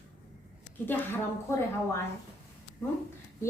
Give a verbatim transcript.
किती हरामखोर आहे हा वाळ.